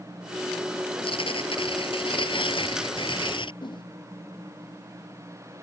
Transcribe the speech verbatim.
(no speech)